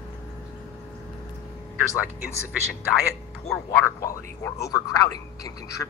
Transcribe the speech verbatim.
There's like insufficient diet, poor water quality, or overcrowding can contribute